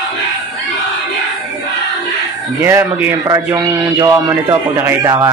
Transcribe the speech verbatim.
Hindi, magiging proud yung jowa mo nito pag nakita ka.